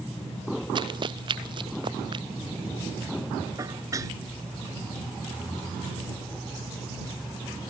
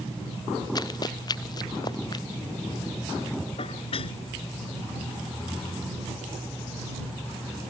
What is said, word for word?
(no speech)